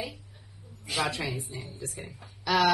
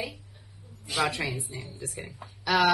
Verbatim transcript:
It's about trains. No, just kidding. Uh,